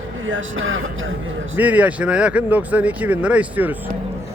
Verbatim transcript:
Bir yaşına yakın. Bir yaşına yakın doksan iki bin lira istiyoruz.